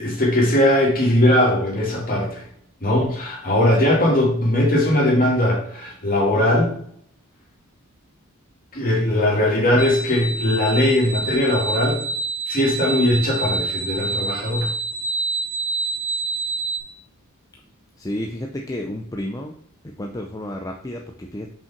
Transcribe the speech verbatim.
este, que sea equilibrado en esa parte, ¿no? Ahora, ya cuando metes una demanda laboral, la realidad es que la ley en materia laboral sí está muy hecha para defender al trabajador. Sí, fíjate que un primo, te cuento de forma rápida, porque fíjate,